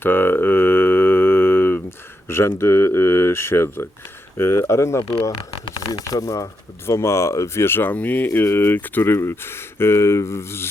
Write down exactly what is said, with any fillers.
te rzędy siedzeń. Arena była zwieńczona dwoma wieżami, który